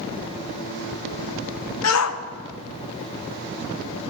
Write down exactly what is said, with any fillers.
Ah!